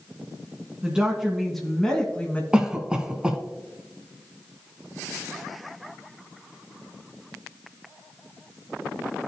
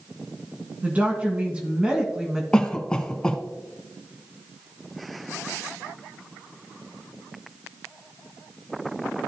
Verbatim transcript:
The doctor means medically. Med